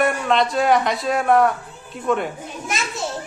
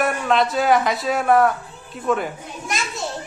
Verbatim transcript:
নাচে হাসে না কি করে?